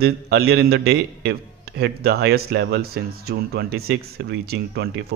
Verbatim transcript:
The, earlier in the day, it hit the highest level since June twenty-sixth, reaching twenty-four